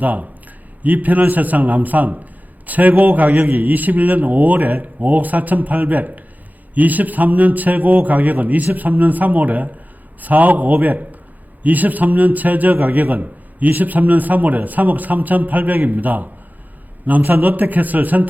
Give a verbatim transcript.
이 편은 세상 남산 최고 가격이 이십일년 오월에 오억 사천팔백, 이십삼년 최고 가격은 이십삼년 삼월에 사억 오백, 이십삼년 최저 가격은 이십삼년 삼월에 삼억 삼천팔백입니다. 남산 롯데캐슬 센터